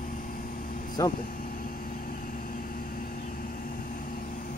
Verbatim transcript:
something.